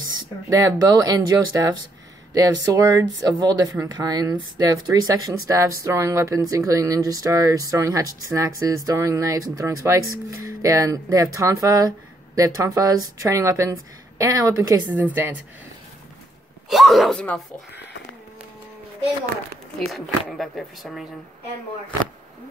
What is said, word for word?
They have bow and joe staffs. They have swords of all different kinds. They have three section staffs, throwing weapons including ninja stars, throwing hatchets and axes, throwing knives, and throwing spikes. They have, they have tonfa, they have tonfas, training weapons, and weapon cases and stands. Oh, that was a mouthful. And more. He's complaining back there for some reason. And more.